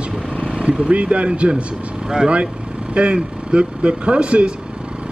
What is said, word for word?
You can read that in Genesis, right? right? And the, the curses